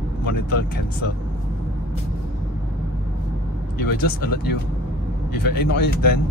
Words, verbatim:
monitor cancel. It will just alert you. If you ignore it, then